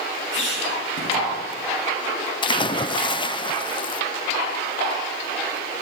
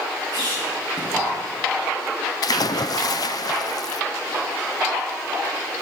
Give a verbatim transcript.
(no speech)